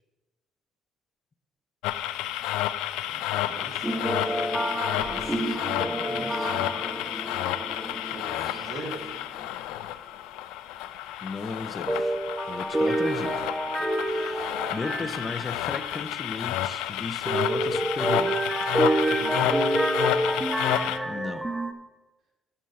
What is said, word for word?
Não existe. Eu vou te dar outra dica. Meu personagem é frequentemente visto na rota superior. Não.